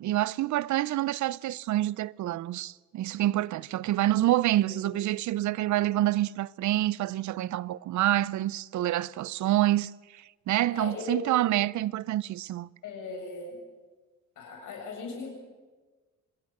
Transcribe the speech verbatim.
E eu acho que o importante é não deixar de ter sonhos, de ter planos. Isso que é importante, que é o que vai nos movendo. Esses objetivos é que vai levando a gente pra frente, faz a gente aguentar um pouco mais, faz a gente tolerar situações, né? Então, sempre ter uma meta é importantíssimo. É, a, a, a gente